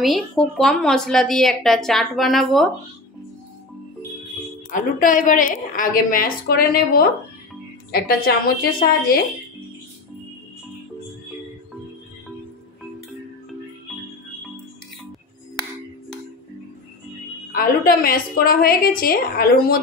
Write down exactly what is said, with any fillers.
আমি খুব কম মশলা দিয়ে একটা চাট বানাবো। আলুটা এবারে আগে ম্যাশ করে নেব একটা চামচের সাহায্যে। আলুটা ম্যাশ করা হয়ে গেছে, আলুর মধ্যে